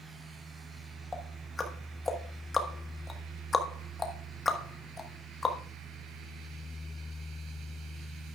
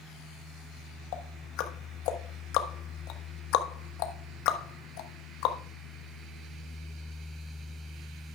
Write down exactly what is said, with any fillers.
(no speech)